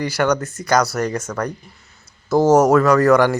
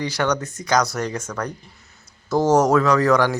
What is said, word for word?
ইশারা দিচ্ছি, কাজ হয়ে গেছে ভাই। তো ওইভাবেই ওরা